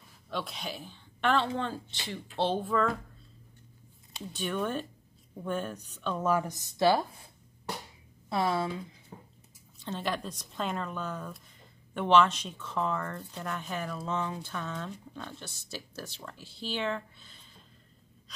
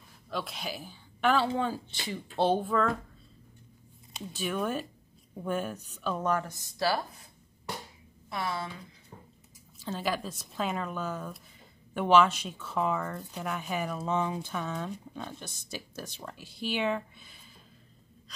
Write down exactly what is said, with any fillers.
Okay, I don't want to overdo it with a lot of stuff. Um, and I got this Planner Love, the washi card that I had a long time. And I'll just stick this right here.